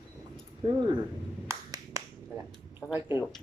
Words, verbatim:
อืมนั่นแหละค่อยๆกินลูก